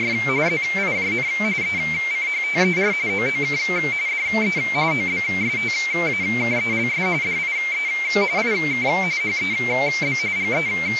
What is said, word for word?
and hereditarily affronted him, and therefore it was a sort of point of honor with him to destroy them whenever encountered. So utterly lost was he to all sense of reverence